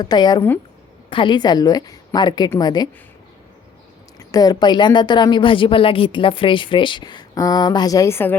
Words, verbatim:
तयार होऊन खाली चाललो आहे मार्केटमध्ये. तर पहिल्यांदा तर आम्ही भाजीपाला घेतला फ्रेश फ्रेश भाज्याही सगळं